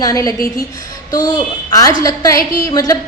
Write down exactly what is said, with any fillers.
आने लग गई थी। तो आज लगता है कि मतलब